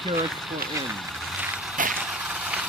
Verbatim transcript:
Church for All.